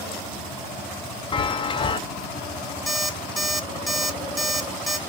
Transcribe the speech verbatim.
(no speech)